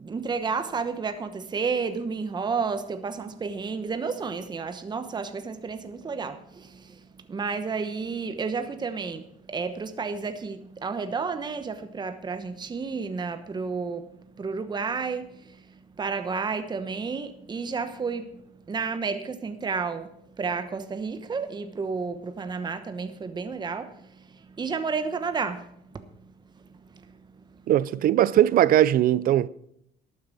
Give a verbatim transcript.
entregar, sabe o que vai acontecer, dormir em hostel, passar uns perrengues, é meu sonho, assim, eu acho, nossa, eu acho que vai ser uma experiência muito legal. Mas aí, eu já fui também é, para os países aqui ao redor, né, já fui para pra Argentina, pro, pro Uruguai, Paraguai também, e já fui na América Central para Costa Rica e pro, pro Panamá também, que foi bem legal, e já morei no Canadá. Nossa, você tem bastante bagagem, então.